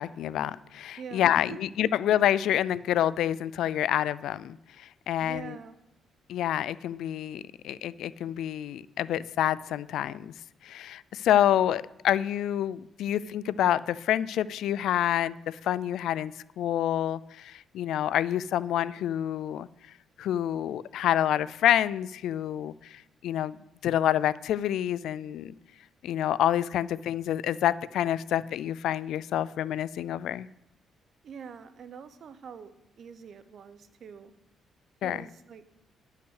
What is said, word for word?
Talking about. Yeah. Yeah, you you don't realize you're in the good old days until you're out of 'em, and Yeah. yeah, it can be it it it can be a bit sad sometimes. So, are you do you think about the friendships you had, the fun you had in school? You know, are you someone who who had a lot of friends, who, you know, did a lot of activities and, you know, all these kinds of things? Is is that the kind of stuff that you find yourself reminiscing over? Yeah, and also how easy it was too, Sure. 'cause, like